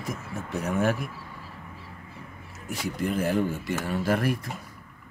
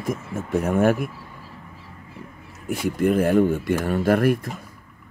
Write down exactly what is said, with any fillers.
Nos pegamos de aquí. Y si pierde algo, que pierda un tarrito.